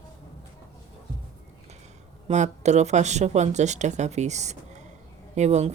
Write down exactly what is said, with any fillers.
মাত্র পাঁচশো পঞ্চাশ টাকা পিস এবং